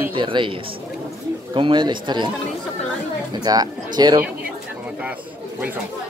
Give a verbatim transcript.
De Reyes. ¿Cómo es la historia? Acá, Chero. ¿Cómo estás? Welcome.